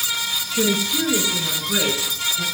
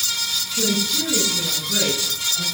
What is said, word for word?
To ensure that you are great,